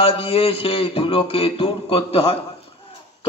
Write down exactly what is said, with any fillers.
দিয়ে সেই ধুলোকে দূর করতে হয়।